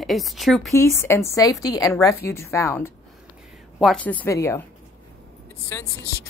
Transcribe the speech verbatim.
is true peace and safety and refuge found. Watch this video. It senses